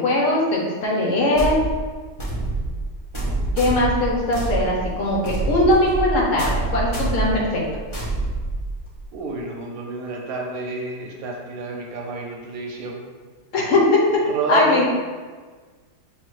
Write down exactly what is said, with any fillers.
juegos, te gusta leer, ¿qué más te gusta hacer? Así como que un domingo en la tarde, ¿cuál es tu plan perfecto? Uy, no, un domingo de la tarde, estar tirado en mi cama viendo televisión, Ay, rodando. me